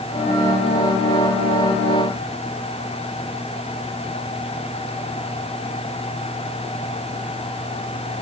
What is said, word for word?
(no speech)